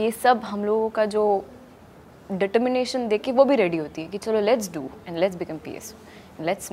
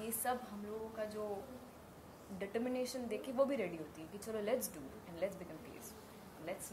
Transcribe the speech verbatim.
ये सब हम लोगों का जो डिटर्मिनेशन देख के वो भी रेडी होती है कि चलो let's do and let's become piece, let's